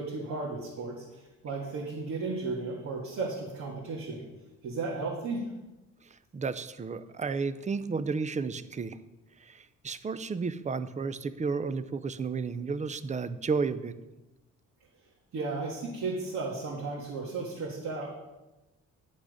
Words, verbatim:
too hard with sports, like they can get injured or obsessed with competition. Is that healthy? That's true. I think moderation is key. Sports should be fun first. If you're only focused on winning, you lose the joy of it. Yeah, I see kids uh, sometimes who are so stressed out